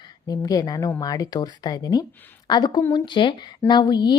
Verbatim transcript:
ನಿಮಗೆ ನಾನು ಮಾಡಿ ತೋರಿಸ್ತಾ ಇದ್ದೀನಿ. ಅದಕ್ಕೂ ಮುಂಚೆ ನಾವು ಈ